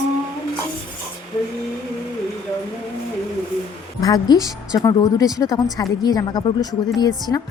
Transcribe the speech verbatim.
ভাগ্যিস যখন রোদ উঠেছিল তখন ছাদে গিয়ে জামা কাপড়গুলো শুকোতে দিয়ে এসেছিলাম।